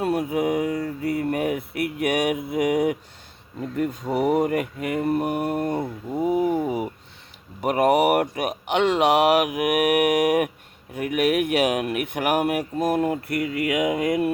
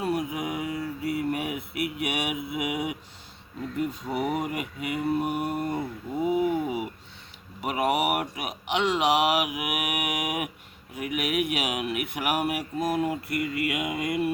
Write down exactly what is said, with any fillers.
the messengers before him who brought Allah's religion, Islamic monotheism.